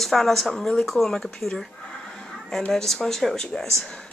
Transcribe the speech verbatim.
Just found out something really cool on my computer, and I just want to share it with you guys.